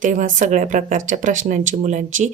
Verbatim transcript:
तेव्हा सगळ्या प्रकारच्या प्रश्नांची मुलांची